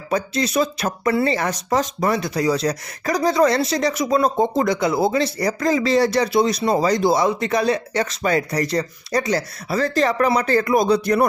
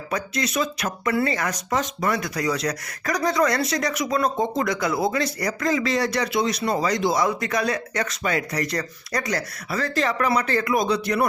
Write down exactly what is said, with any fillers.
પચીસો છપ્પનની આસપાસ બંધ થયો છે। ખેડૂત મિત્રો, એનસીડેક્સ ઉપરનો કોકુડકલ ઓગણીસ એપ્રિલ બે હજાર ચોવીસનો વાયદો આવતીકાલે એક્સપાયર થાય છે, એટલે હવે તે આપણા માટે એટલો અગત્યનો